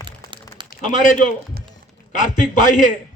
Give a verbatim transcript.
हमारे जो कार्तिक भाई है